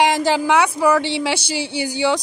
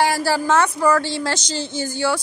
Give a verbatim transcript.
And the mass boarding machine is used